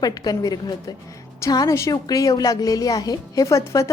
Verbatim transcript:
पटकन विरघळतोय. छान अशी उकळी येऊ लागलेली आहे. हे फतफत